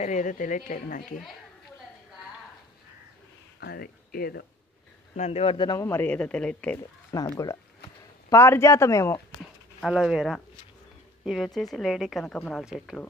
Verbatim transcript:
ఏదో తెలియట్లేదు నాకు, అది ఏదో నందివర్ధనమో మరి ఏదో తెలియట్లేదు నాకు కూడా. పారిజాతమేమో, అలోవేరా. ఇవి వచ్చేసి లేడీ కనకాంబరాల చెట్లు.